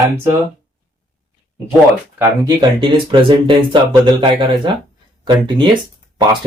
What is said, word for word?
आमचं वॉज, कारण की कंटिन्युअस प्रेझेंट टेन्सचा बदल काय करायचा, कंटिन्युअस पास्ट